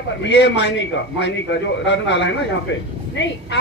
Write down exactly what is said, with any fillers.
ये मायनी का मायनी का जो राजनाला है ना यहाँ पे नहीं